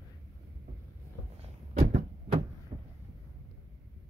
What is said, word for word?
(no speech)